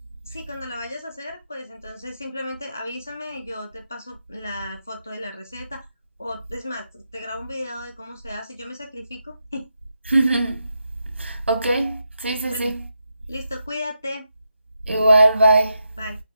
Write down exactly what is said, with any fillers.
Sí, cuando la vayas a hacer, pues entonces simplemente avísame y yo te paso la foto de la receta. O es más, te grabo un video de cómo se hace. Yo me sacrifico. Ok, sí, sí, sí. Listo, cuídate. Igual, bye. Bye.